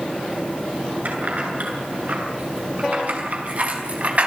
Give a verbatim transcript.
(no speech)